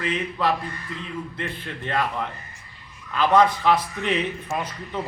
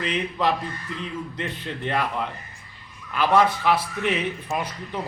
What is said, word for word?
প্রেত বা পিতৃর উদ্দেশ্যে দেয়া হয়। আবার শাস্ত্রে সংস্কৃত